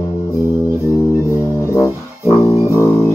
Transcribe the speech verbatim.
(no speech)